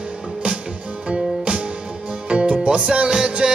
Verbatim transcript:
Tu possa leggere